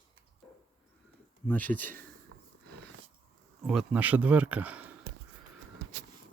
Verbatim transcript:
Значить, от наша дверка.